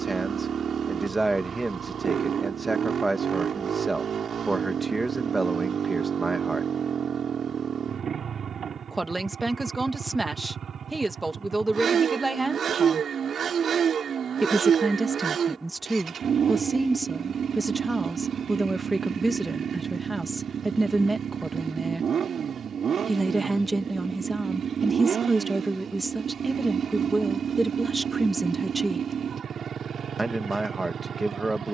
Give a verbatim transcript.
hands, and desired him to take it and sacrifice her himself, for her tears and bellowing pierced my heart. Quadlink's bank has gone to smash. He has bolted with all the ready he could lay hands upon. It was a clandestine acquaintance too, or seemed so, for Sir Charles, although a frequent visitor at her house, had never met Quadling there. He laid a hand gently on his arm, and his closed over it with such evident goodwill that a blush crimsoned her cheek. And in my heart to give her a